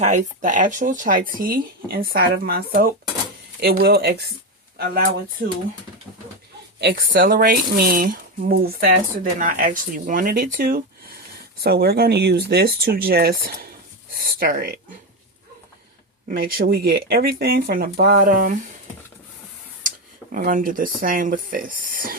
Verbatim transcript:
chai, the actual chai tea inside of my soap. It will ex allow it to accelerate me move faster than I actually wanted it to. So we're going to use this to just stir it. Make sure we get everything from the bottom. We're going to do the same with this.